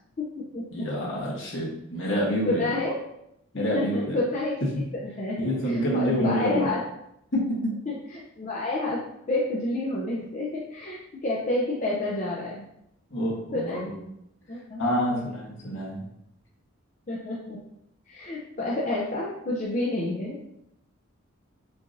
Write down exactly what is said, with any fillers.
यार शिट, मेरे अभी हुए। सुना है। मेरे अभी हुए। सुना है कि सुना है। ये सुनकर और मुझे उल्टी बाएं लगी। हाथ, बाएं हाथ पे खुजली होने से कहते हैं कि पैसा जा रहा है। सुना ओहो। है। हाँ, सुना है सुना है। पर ऐसा कुछ भी नहीं है।